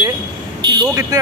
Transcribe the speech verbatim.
कि लोग इतने